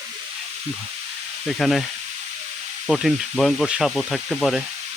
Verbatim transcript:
এখানে কঠিন ভয়ঙ্কর সাপও থাকতে পারে।